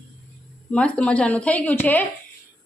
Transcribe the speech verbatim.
મસ્ત મજાનું થઈ ગયું છે।